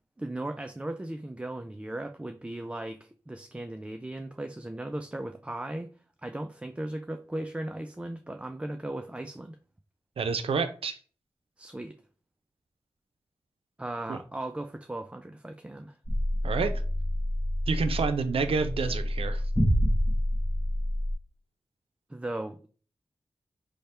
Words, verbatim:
the north as north as you can go in Europe would be like the Scandinavian places, and none of those start with I. I don't think there's a glacier in Iceland, but I'm gonna go with Iceland. That is correct. Sweet. Uh, hmm. I'll go for twelve hundred if I can. All right. You can find the Negev Desert here. Though